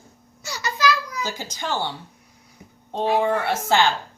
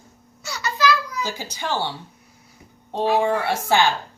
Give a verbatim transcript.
the Catellum or a saddle.